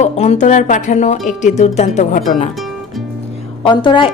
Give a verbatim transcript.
অন্তরার পাঠানো একটি দুর্দান্ত ঘটনা। অন্তরা